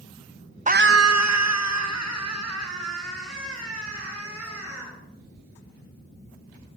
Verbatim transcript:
(no speech)